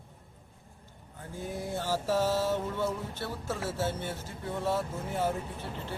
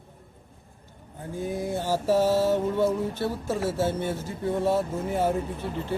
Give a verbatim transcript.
आणि आता उडवाउडवीचे उत्तर देत आहे. मी एस डी पी ओला दोन्ही आरोपीची डिटेल